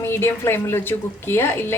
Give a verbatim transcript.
Medium ഫ്ലെയിമിൽ വെച്ച് cook ചെയ്യുക. ഇല്ല